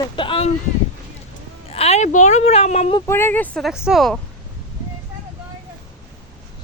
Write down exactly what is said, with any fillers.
একটা আম, আরে বড় বড় আম আম্মু পড়ে গেছে দেখছো?